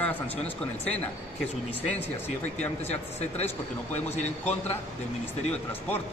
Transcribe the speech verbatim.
las sanciones con el SENA, que su licencia sí efectivamente sea C tres, porque no podemos ir en contra del Ministerio de Transporte.